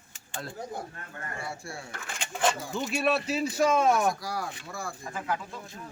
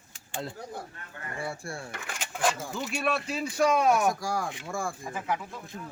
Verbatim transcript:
দু কিলো তিনশো। আচ্ছা কাটো তো।